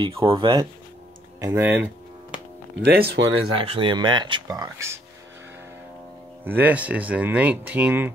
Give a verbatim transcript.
Corvette. And then this one is actually a Matchbox. This is a nineteen